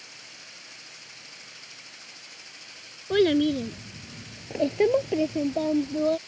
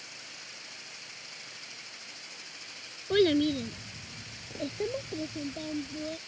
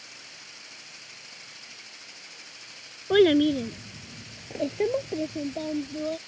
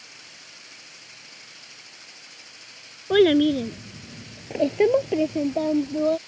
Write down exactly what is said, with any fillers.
Hola, miren, estamos presentando